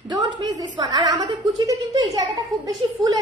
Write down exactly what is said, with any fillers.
Don't miss this one. আর আমাদের কুচিতে কিন্তু এই জায়গাটা খুব বেশি ফুল